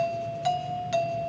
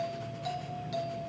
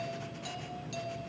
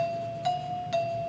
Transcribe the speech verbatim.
(no speech)